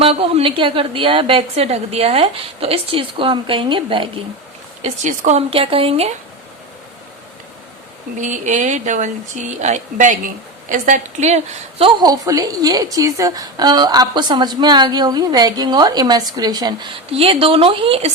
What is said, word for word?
को हमने क्या कर दिया है, बैग से ढक दिया है, तो इस चीज को हम कहेंगे बैगिंग। इस चीज को हम क्या कहेंगे, B A double ji I, bagging. Is that clear? So hopefully ये चीज आपको समझ में आ गई होगी, बैगिंग और इमैस्कुलेशन। तो ये दोनों ही